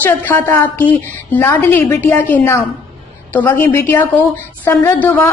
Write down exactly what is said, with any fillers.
बचत खाता आपकी लाडली बिटिया के नाम। तो वही बिटिया को समृद्ध व